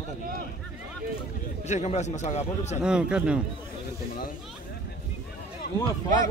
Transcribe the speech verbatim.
Você quer comprar assim uma saga? Não, quero não. Não afaga.